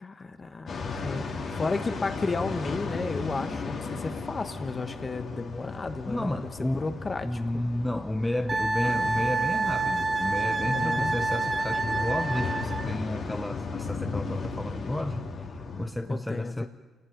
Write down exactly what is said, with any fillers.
Caraca. Fora que pra criar o meio, né, eu acho, não sei se é fácil, mas eu acho que é demorado, né? Não, mano. Deve ser o, burocrático. Não, o meio é, o meio, o meio é bem rápido. O meio é bem tranquilo. Você acessa o site do blog, desde que você tem aquela, acesso àquela plataforma do blog, você consegue acessar.